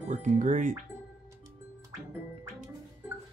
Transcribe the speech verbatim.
Working great.